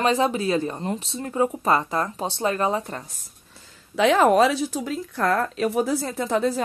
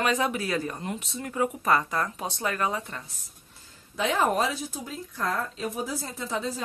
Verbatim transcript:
mais abrir ali, ó. Não preciso me preocupar, tá? Posso largar lá atrás. Daí, a hora de tu brincar, eu vou desenhar, tentar desenhar